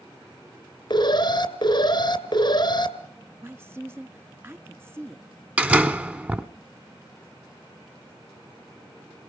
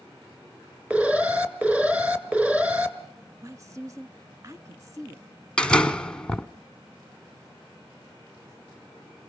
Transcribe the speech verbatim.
Why, Susan, I can see it.